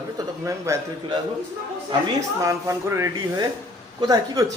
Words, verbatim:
ততক্ষণ আমি গায়ত্রী চলে আসবো। আমি স্নান ফান করে রেডি হয়ে কোথায় কি করছি